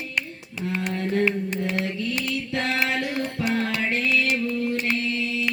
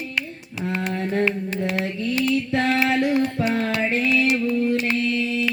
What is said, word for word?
ఆనంద గీతాలు పాడేవులే.